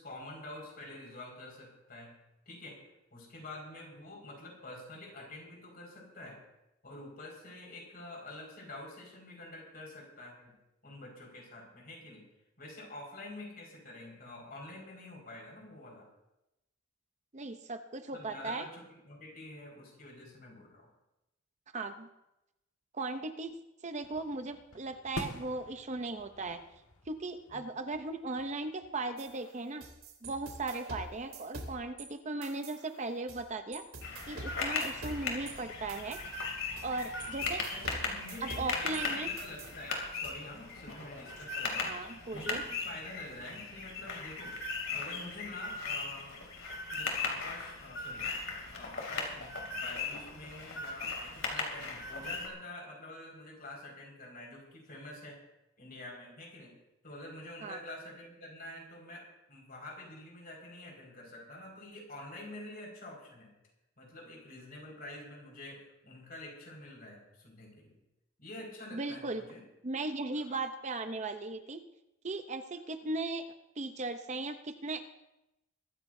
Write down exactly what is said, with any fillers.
Common doubts पहले resolve कर सकता है, ठीक है। उसके बाद में वो मतलब पर्सनली अटेंड भी तो कर सकता है और ऊपर से एक अलग से डाउट सेशन भी कंडक्ट कर सकता है उन बच्चों के साथ में, है कि नहीं। वैसे ऑफलाइन में कैसे करेंगे, ऑनलाइन में नहीं हो पाएगा ना वो वाला, नहीं सब कुछ हो पाता है, बच्चों की क्वांटिटी है उसकी वजह से मैं बोल रहा हूँ। हाँ क्वांटिटी से देखो मुझे लगता है वो इशू नहीं होता है, क्योंकि अब अगर हम ऑनलाइन के फ़ायदे देखें ना, बहुत सारे फ़ायदे हैं और क्वांटिटी पर मैंने जैसे पहले बता दिया कि उतना इशू नहीं पड़ता है। और जैसे अब ऑफलाइन में सॉरी हाँ हाँ बोलिए फायदा लग रहा है कि मतलब देखो अगर मुझे ना मतलब मुझे क्लास अटेंड करना है जो कि फेमस है इंडिया में, है कि नहीं। तो अगर मुझे उनका हाँ। क्लास अटेंड करना है तो मैं वहाँ पे दिल्ली में जाके नहीं अटेंड कर सकता ना, तो ये ऑनलाइन मेरे लिए अच्छा ऑप्शन है। मतलब एक रीजनेबल प्राइस में मुझे उनका लेक्चर मिल रहा है सुनने के लिए, ये अच्छा लगता है बिल्कुल मुझे। मैं यही बात पे आने वाली थी कि ऐसे कितने टीचर्स हैं या कितने